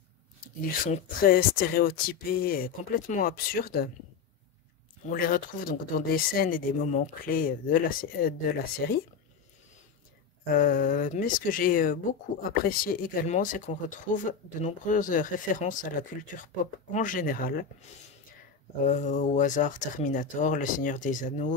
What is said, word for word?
Ils sont très stéréotypés et complètement absurdes. On les retrouve donc dans des scènes et des moments clés de la, de la série. Euh, mais ce que j'ai beaucoup apprécié également, c'est qu'on retrouve de nombreuses références à la culture pop en général. Euh, au hasard, Terminator, Le Seigneur des Anneaux,